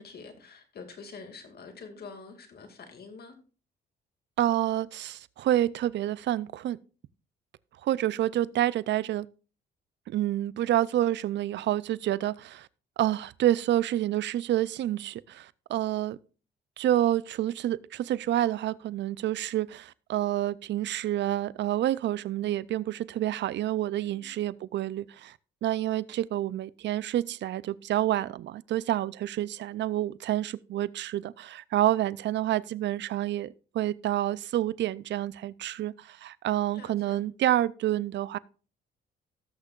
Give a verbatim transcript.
体有出现什么症状、什么反应吗？呃，会特别地犯困，或者说就呆着呆着，嗯，不知道做了什么了以后，就觉得，呃，对所有事情都失去了兴趣。呃，就除此除此之外的话，可能就是，呃，平时啊，呃，胃口什么的也并不是特别好，因为我的饮食也不规律。那因为这个我每天睡起来就比较晚了嘛，都下午才睡起来，那我午餐是不会吃的，然后晚餐的话基本上也会到四五点这样才吃。嗯，可了解。能第二顿的话